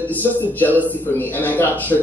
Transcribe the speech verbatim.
It's just a jealousy for me, and I got triggered.